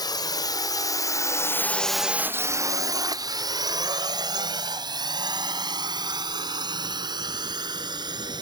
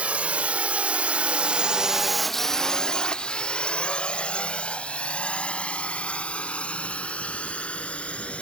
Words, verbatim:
(no speech)